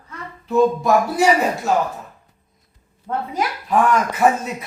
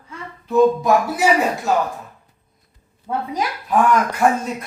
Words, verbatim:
तो बाबण्या भेटला होता. बाबण्या? हा, खाल्ली